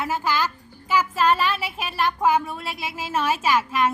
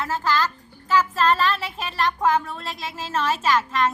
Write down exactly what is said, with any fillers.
นะคะกับสาระในเคล็ดลับความรู้เล็กๆน้อยๆจากทาง